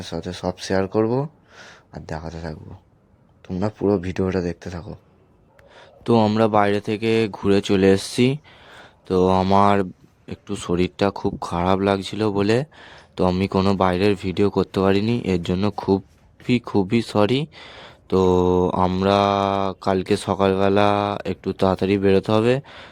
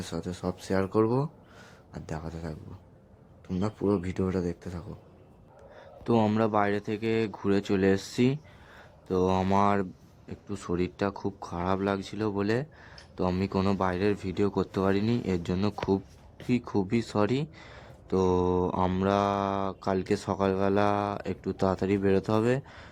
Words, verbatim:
সাথে সব শেয়ার করব আর দেখাতে থাকবো। তোমরা পুরো ভিডিওটা দেখতে থাকো। তো আমরা বাইরে থেকে ঘুরে চলে এসেছি। তো আমার একটু শরীরটা খুব খারাপ লাগছিল বলে তো আমি কোনো বাইরের ভিডিও করতে পারিনি, এর জন্য খুবই খুবই সরি। তো আমরা কালকে সকালবেলা একটু তাড়াতাড়ি বেরোতে হবে,